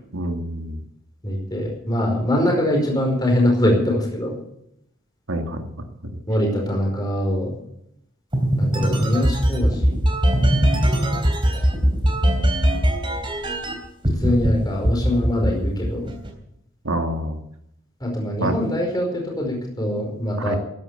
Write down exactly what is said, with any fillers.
うん。いて、まあ、真ん中が一番大変なことやってますけど、はいはいはい。森田、田中を、あと、三好浩二。普通になんか、大島まだいるけど、ああと、まあ、日本代表っていうところでいくと、また、